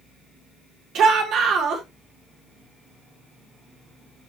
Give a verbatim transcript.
Come on!